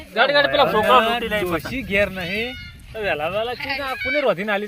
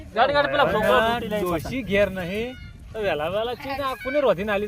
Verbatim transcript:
ગાડી ગાડી પેલા છોકરા ઘેર નહીં વેલા વેલા ચીજ આ કોને રોધીને આલી